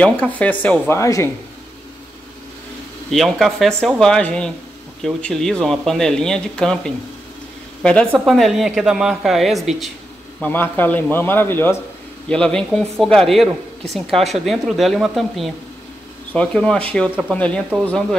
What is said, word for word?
É um café selvagem, e é um café selvagem, hein? Porque eu utilizo uma panelinha de camping. Na verdade, essa panelinha aqui é da marca Esbit, uma marca alemã maravilhosa, e ela vem com um fogareiro que se encaixa dentro dela e uma tampinha. Só que eu não achei outra panelinha, estou usando ela.